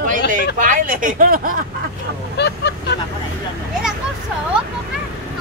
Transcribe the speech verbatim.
Quay liền, quái liền. Vậy là có sữa, có